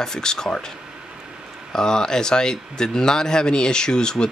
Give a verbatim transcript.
graphics card. Uh, as I did not have any issues with